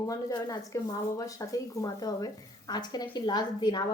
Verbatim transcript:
ঘুমানো যাবে না, আজকে মা বাবার সাথেই ঘুমাতে হবে। আজকে নাকি লাস্ট দিন, আবার